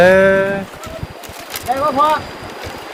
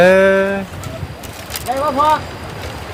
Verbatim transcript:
เออได้ป่ะพ่อ